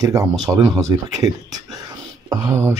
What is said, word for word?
ترجع مصارينها زي ما كانت. اه